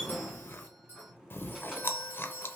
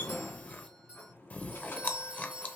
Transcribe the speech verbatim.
(no speech)